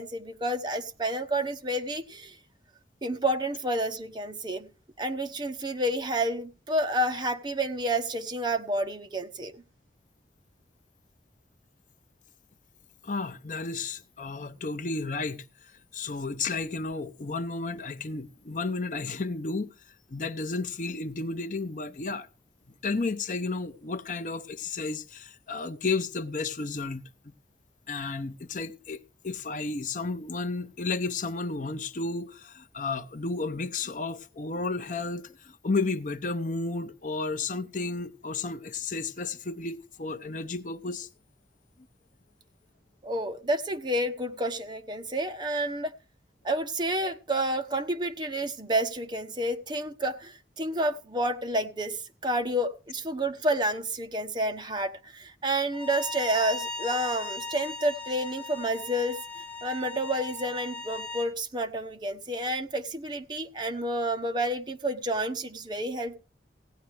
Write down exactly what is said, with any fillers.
say, because our spinal cord is very important for us, we can say, and which will feel very help uh, happy when we are stretching our body, we can say. Ah, that is uh, totally right. So it's like, you know, one moment I can, one minute I can do that doesn't feel intimidating. But yeah, tell me, it's like, you know, what kind of exercise uh, gives the best result? And it's like i- if I, someone, like if someone wants to uh, do a mix of overall health or maybe better mood or something or some exercise specifically for energy purpose. Oh, that's a great, good question, I can say. And I would say uh, contributor is best, we can say. Think uh, think of what like this cardio, it's for good for lungs, we can say, and heart. And uh, st- uh, um, strength uh, training for muscles, uh, metabolism, and uh, postmortem, we can say. And flexibility and uh, mobility for joints, it is very helpful